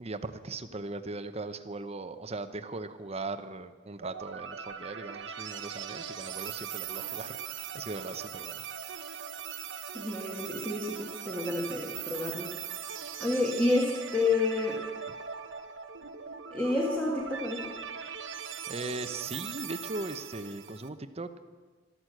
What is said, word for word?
Y aparte que es súper divertido. Yo cada vez que vuelvo, o sea, dejo de jugar un rato en Fortnite, digamos, uno o dos años, y cuando vuelvo siempre lo vuelvo a jugar. Es que de verdad es súper bueno. Sí, sí, sí, tengo ganas de probarlo. Oye, y este... ¿Y has usado TikTok ahorita? Eh, sí, de hecho, este, consumo TikTok.